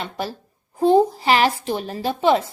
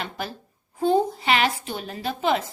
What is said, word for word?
example, who has stolen the purse?